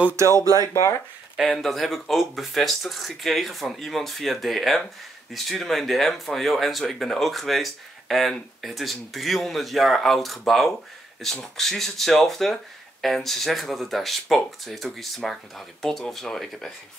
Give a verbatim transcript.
hotel blijkbaar. En dat heb ik ook bevestigd gekregen van iemand via D M. Die stuurde mij een D M van, yo Enzo, ik ben er ook geweest. En het is een driehonderd jaar oud gebouw. Het is nog precies hetzelfde. En ze zeggen dat het daar spookt. Het heeft ook iets te maken met Harry Potter of zo. Ik heb echt geen